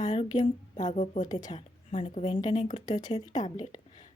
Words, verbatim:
ఆరోగ్యం బాగోకపోతే చాలు మనకు వెంటనే గుర్తొచ్చేది టాబ్లెట్.